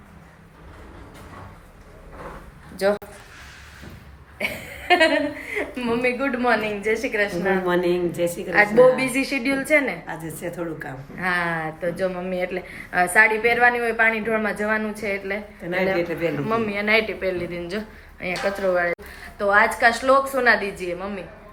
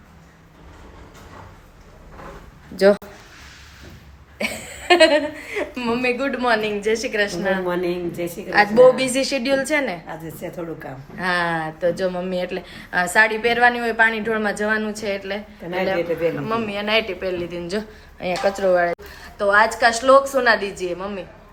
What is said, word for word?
જો mummy good morning, જય Shri Krishna. Good morning, જય શ્રી કૃષ્ણ. આજ બહુ બિઝી શેડ્યુલ છે ને, આજે છે થોડું કામ. હા તો જો મમ્મી એટલે સાડી પહેરવાની હોય, પાણી ઢોળમાં જવાનું છે એટલે મમ્મી નાઈટી પહેરી લીધી. જો અહીંયા કચરો વાળે. તો આજ કા શ્લોક સુના દીજીએ મમ્મી.